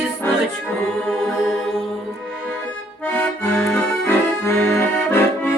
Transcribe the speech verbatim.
листочку.